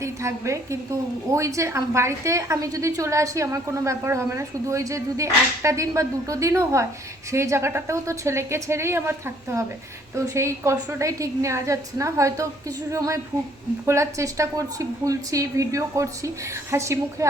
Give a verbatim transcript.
থাকবে। কিন্তু ওই যে বাড়িতে আমি যদি চলে আসি আমার কোনো ব্যাপার হবে না, শুধু ওই যে যদি একটা দিন বা দুটো দিনও হয় সেই জায়গাটাতেও তো ছেলেকে ছেড়েই আমার থাকতে হবে, তো সেই কষ্টটাই ঠিক নেওয়া যাচ্ছে না। হয়তো কিছু সময় ভোলার চেষ্টা করছি, ভুলছি, ভিডিও করছি, হাসি মুখে